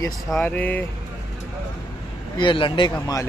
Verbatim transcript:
ये सारे ये लंडे का माल है।